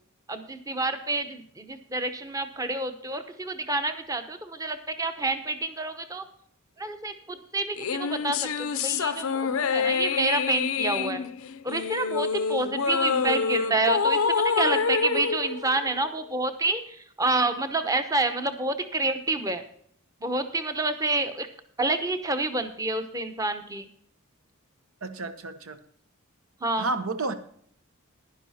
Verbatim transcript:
अब जिस दीवार पे जिस, जिस डायरेक्शन में आप खड़े होते हो और किसी को दिखाना भी चाहते हो, तो मुझे लगता है कि आप हैंड पेंटिंग करोगे तो ना, जैसे खुद से भी किसी को बता सकते हो कि भाई ये जो है ना, ये मेरा पेंट किया हुआ है। और इससे ना बहुत ही पॉजिटिव इम्पैक्ट गिरता है। तो इससे पता क्या लगता है कि भाई जो इंसान है ना वो बहुत ही आ, मतलब ऐसा है, मतलब बहुत ही क्रिएटिव है, बहुत ही मतलब ऐसे एक अलग ही छवि बनती है उससे इंसान की। अच्छा अच्छा अच्छा। हाँ। हाँ वो तो है।